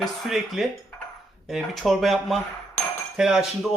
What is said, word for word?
ve sürekli e, bir çorba yapma telaşında